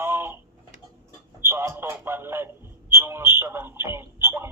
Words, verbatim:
So I broke my neck June seventeenth, twenty